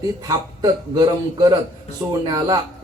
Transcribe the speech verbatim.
ती थापटत गरम करत सोन्याला